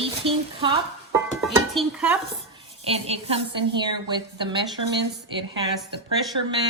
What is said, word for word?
eighteen cup, eighteen cups, and it comes in here with the measurements. It has the pressure mat.